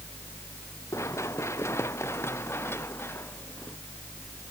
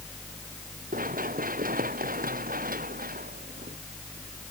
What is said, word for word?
(no speech)